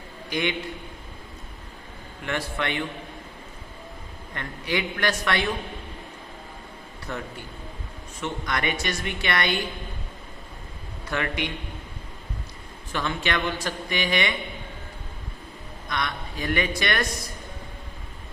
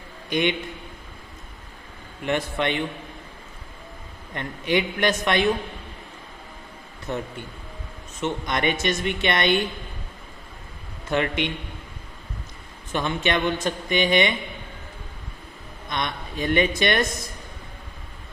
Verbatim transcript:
eight plus five, and eight plus five thirteen. So R H S भी क्या आई, thirteen. सो so, हम क्या बोल सकते हैं, L H S